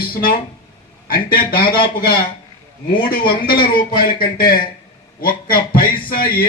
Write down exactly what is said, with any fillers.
ఇస్తున్నాం అంటే దాదాపుగా మూడు వందల రూపాయల కంటే ఒక్క పైసా